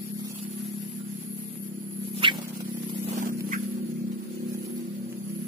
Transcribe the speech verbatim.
(no speech)